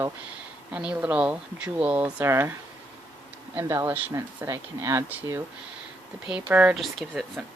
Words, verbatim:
So any little jewels or embellishments that I can add to the paper just gives it some